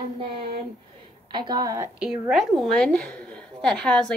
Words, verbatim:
And then I got a red one that has like